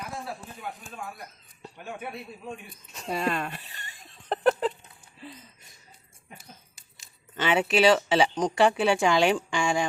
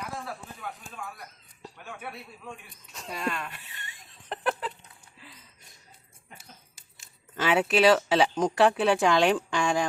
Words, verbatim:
അര കിലോ അല്ല മുക്കാൽ കിലോ ചാളയും അര